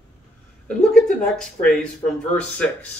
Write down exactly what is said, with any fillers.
And look at the next phrase from verse six.